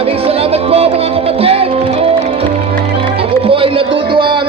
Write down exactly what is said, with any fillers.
Maraming salamat po mga kapatid. Ako po ay natutuwa.